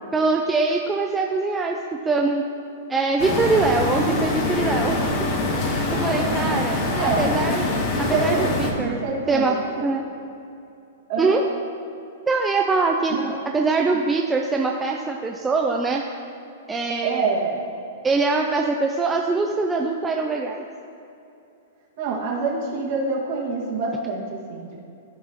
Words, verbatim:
Coloquei e comecei a cozinhar, escutando é, Vitor e Léo. Ontem foi Vitor e Léo. Eu falei, cara, apesar, apesar do Vitor ser uma... É. Uhum. Então, eu ia falar que, apesar do Vitor ser uma péssima pessoa, né? É, ele é uma péssima pessoa, as músicas adultas eram legais. Não, as antigas eu conheço bastante, assim.